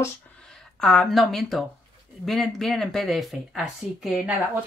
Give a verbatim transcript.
Uh, no, miento. Vienen, vienen en P D F. Así que nada, otra